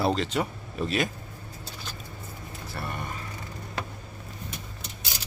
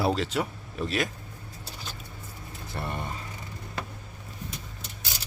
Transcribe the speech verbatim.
나오겠죠? 여기에. 자,